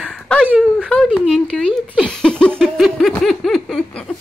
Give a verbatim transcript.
Are you holding into it?